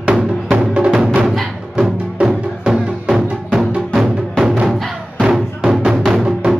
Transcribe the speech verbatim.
(no speech)